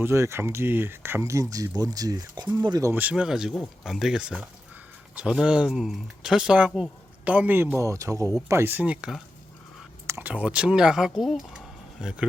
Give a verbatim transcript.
도저히 감기, 감기인지 뭔지 콧물이 너무 심해가지고 안 되겠어요. 저는 철수하고 더미 뭐 저거 오빠 있으니까 저거 측량하고, 예, 그리고